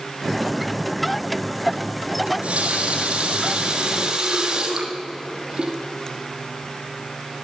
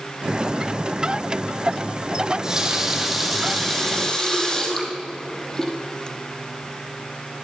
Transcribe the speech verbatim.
(no speech)